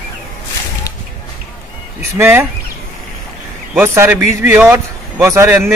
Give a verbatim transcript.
इसमें बहुत सारे बीज भी है और बहुत सारे अन्य